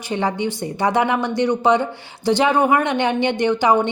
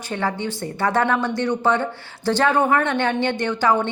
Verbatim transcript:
છેલ્લા દિવસે દાદાના મંદિર ઉપર ધ્વજારોહણ અને અન્ય દેવતાઓની